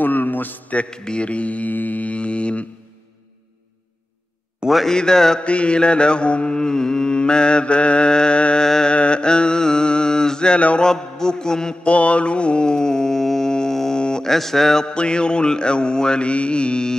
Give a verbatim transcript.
المستكبرين وإذا قيل لهم ماذا أنزل ربكم قالوا أساطير الأولين